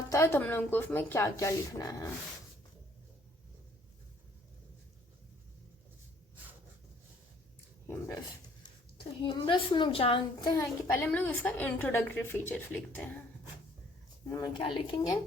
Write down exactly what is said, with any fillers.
पता है तुम लोगों को उसमें क्या क्या लिखना है। ह्यूमरस, तो ह्यूमरस हम लोग जानते हैं कि पहले हम लोग इसका इंट्रोडक्टरी फीचर्स लिखते हैं। हम क्या लिखेंगे,